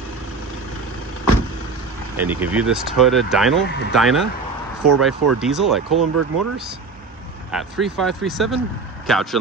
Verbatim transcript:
And you can view this Toyota Dyna, Dyna four by four diesel at Kohlenberg Motors at three five three seven Couch.